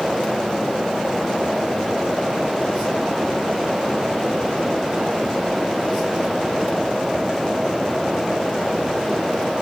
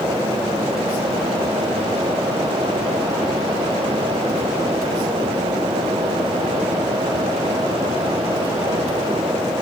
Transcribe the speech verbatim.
(no speech)